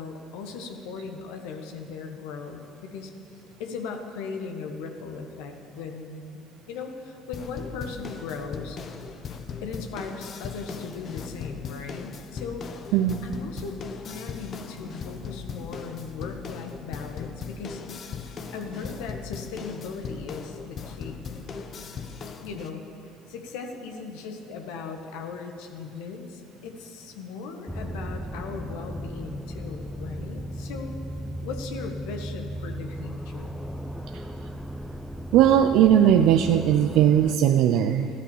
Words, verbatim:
also supporting others in their growth, because it's about creating a ripple effect with, you know, when one person grows, it inspires others to do the same, right? So mm-hmm. I'm also planning to focus more on work-life balance, because I've learned that sustainability is the key. You know, success isn't just about our achievements, it's more about our well-being too, right? So what's your vision for the future? Well, you know, my vision is very similar.